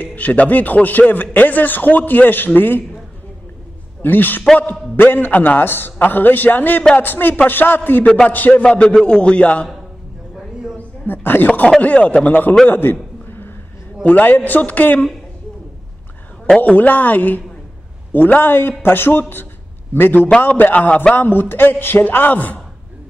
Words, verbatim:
שדוד חושב איזה זכות יש לי לשפוט בן אנס אחרי שאני בעצמי פשעתי בבת שבע ובאוריה. יכול להיות, אבל אנחנו לא יודעים. אולי הם צודקים, או אולי אולי פשוט מדובר באהבה מוטעת של אב